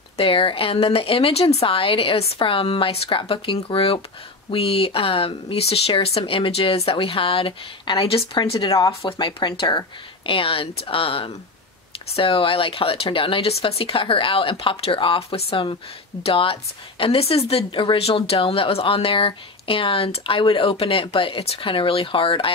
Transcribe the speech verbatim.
there. And then the image inside is from my scrapbooking group. We um, used to share some images that we had, and I just printed it off with my printer. And um, so I like how that turned out. And I just fussy cut her out and popped her off with some dots. And this is the original dome that was on there. And I would open it, but it's kind of really hard. I